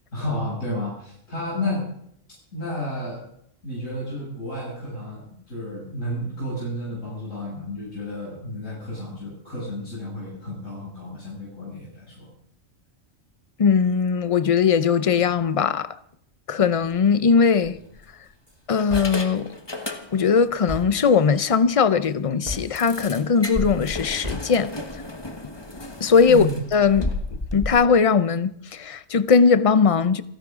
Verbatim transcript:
啊，对吗？他那那你觉得就是国外的课堂就是能够真正的帮助到你吗？你就觉得你在课上就课程质量会很高很高吗？相对国内来说？嗯，我觉得也就这样吧。可能因为，呃，我觉得可能是我们商校的这个东西，它可能更注重的是实践，所以我觉嗯得，嗯，它会让我们就跟着帮忙，就